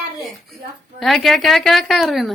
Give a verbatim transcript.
ಯಾಕೆ ಯಾಕೆ ಯಾಕೆ ಯಾಕೆ ಯಾಕೆ